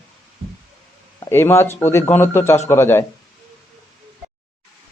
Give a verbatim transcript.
এই মাছ অধিক ঘনত্ব চাষ করা যায়।